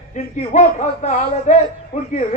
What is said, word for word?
जिनकी वो खस्ता हालत है उनकी